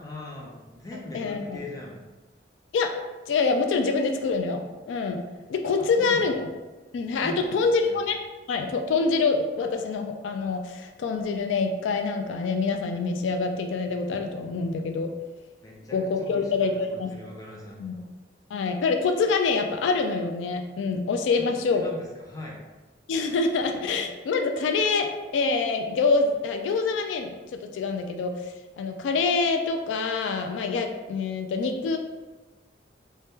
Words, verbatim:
ああ、全部で確定じゃん。いや、違ういや、もちろん自分で作るのよ。うん。で、コツがあるの。うん、はい、あと、豚汁もね、はい、と豚汁、私の、あの、豚汁ね、一回なんかね、皆さんに召し上がっていただいたことあると思うんだけど、ごめちゃくちゃ美味し好評いただいそうな豚ております。汁わかりました。うん、はい。だからコツがね、やっぱあるのよね。うん、教えましょう。何ですか？はい。まずカレー、えー、餃子、あ、餃子はね、ちょっと違うんだけど、あの、カレーとか、まあ、や、えーと、肉